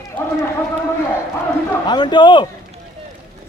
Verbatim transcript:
minute